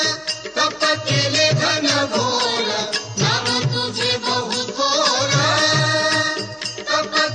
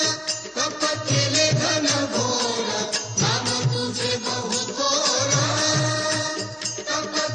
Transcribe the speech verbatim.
तपकेले घन घोर नाव तुझे बहु थोर